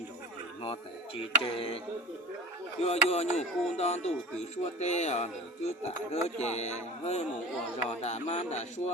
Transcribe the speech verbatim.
ngọt chi chê vừa vừa nhủ cung đón tủ thủy xua tê ở cứ tạ gơ chê hơi mù ổ giò đã man đã xua